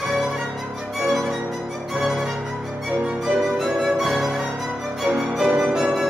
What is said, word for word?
(no speech)